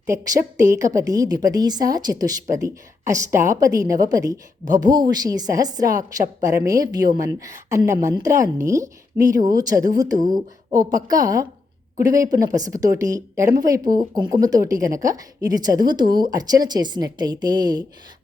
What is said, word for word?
त्यक्षप्तेकपदी द्विपदी सा चतुष्पदी అష్టాపది నవపది బభూవుషి సహస్రాక్ష పరమే వ్యోమన్ అన్న మంత్రాన్ని మీరు చదువుతూ ఓ పక్క కుడివైపున పసుపుతోటి ఎడమవైపు కుంకుమతోటి గనక ఇది చదువుతూ అర్చన చేసినట్లయితే